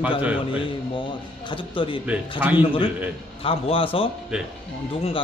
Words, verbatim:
할머니, 네. 뭐 가족들이 네, 가지고 있는 거를 네. 다 모아서 네. 누군가